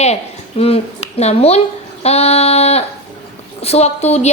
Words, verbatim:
Hmm, namun uh, sewaktu dia